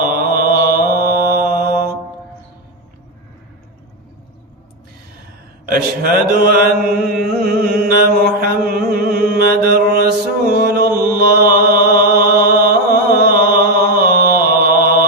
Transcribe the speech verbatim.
أشهد أن محمد رسول الله